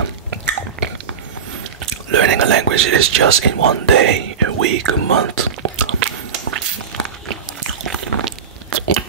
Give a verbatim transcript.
Learning a language is just in one day, a week, a month.